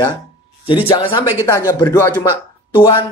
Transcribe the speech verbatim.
Ya. Jadi jangan sampai kita hanya berdoa cuma Tuhan